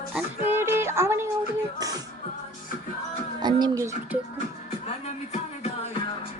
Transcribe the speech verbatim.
Annem gözükecek mi?